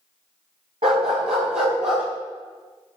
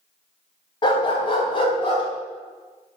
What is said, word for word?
(no speech)